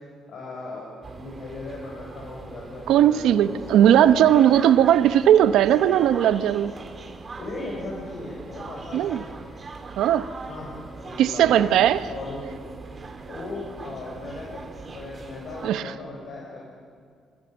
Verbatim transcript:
कौन सी बेटा? गुलाब जामुन? वो तो बहुत डिफिकल्ट होता है ना बनाना, गुलाब जामुन। नहीं ऐसा कुछ नहीं है, आप नहीं। हाँ। हाँ किससे मतलब बनता है? और वो अ, पहले अ, मैदा मैदा का बनता है।